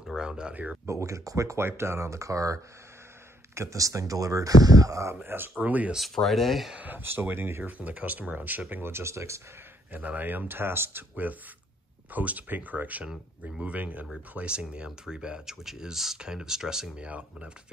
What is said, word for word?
around out here. But we'll get a quick wipe down on the car, get this thing delivered um, as early as Friday. I'm still waiting to hear from the customer on shipping logistics. And then I am tasked with post-paint correction, removing and replacing the M three badge, which is kind of stressing me out. I'm gonna have to